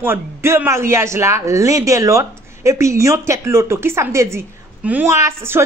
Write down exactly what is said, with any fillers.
prend deux mariages là, l'un de l'autre, et puis yon tête l'autre. Qui ça me dit? Moi,